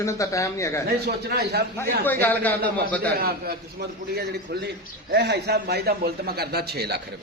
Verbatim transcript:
ਤਾਂ ਟਾਈਮ ਨਹੀਂ ਹੈਗਾ ਨਹੀਂ ਸੋਚਣਾ ਭਾਈ ਸਾਹਿਬ ਕੋਈ ਗੱਲ ਕਰਨ ਦਾ ਮੁਹੱਬਤ ਹੈ ਕਿਸਮਤ ਕੁੜੀ ਹੈ ਜਿਹੜੀ ਖੁੱਲਣੀ ਇਹ ਭਾਈ ਸਾਹਿਬ ਮਾਈ ਦਾ ਮੁੱਲ ਤਾਂ ਮੈਂ ਕਰਦਾ ਛੇ ਲੱਖ ਰੁਪਏ